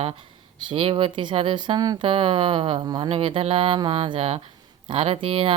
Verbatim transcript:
शेवटी साधू संत मन वेधला माझा आरती